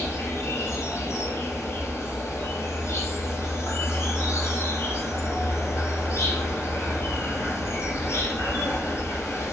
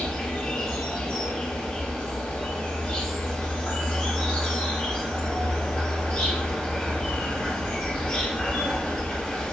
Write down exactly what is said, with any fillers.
(no speech)